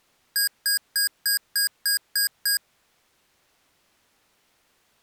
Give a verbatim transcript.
(no speech)